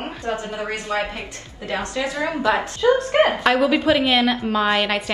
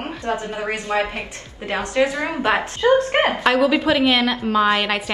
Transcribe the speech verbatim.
So that's another reason why I picked the downstairs room, but she looks good. I will be putting in my nightstand